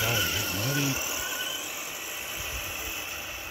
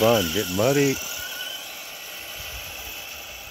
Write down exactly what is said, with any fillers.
Fun, get muddy.